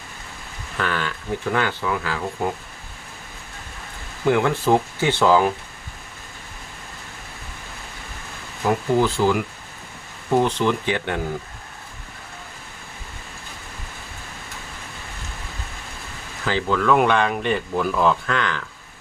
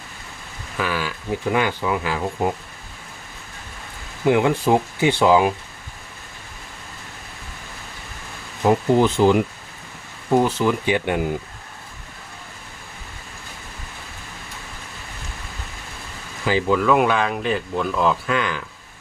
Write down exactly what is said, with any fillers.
ห้ามิถุนายนสองห้าหกหกมื้อวันศุกร์ที่สองของปูศูนย์ปูศูนย์เจ็ดนั่นให้บนล่องรางเลขบนออกห้า